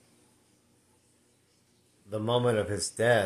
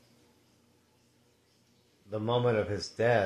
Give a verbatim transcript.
The moment of his death